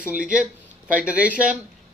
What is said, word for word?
सुन लीजिए, फेडरेशन